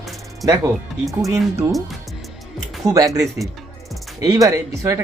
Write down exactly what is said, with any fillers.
দেখো পিকু কিন্তু খুব অ্যাগ্রেসিভ। এইবারে বিষয়টা